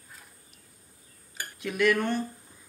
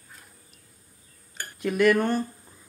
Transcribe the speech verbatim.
चिल्ले नूं